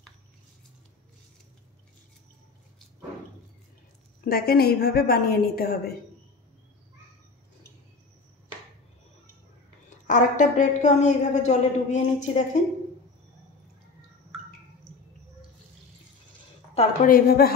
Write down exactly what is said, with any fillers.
দেখেন এইভাবে বানিয়ে নিতে হবে। আর একটা ব্রেডকে আমি এইভাবে জলে ডুবিয়ে নিচ্ছি দেখেন। তারপর এইভাবে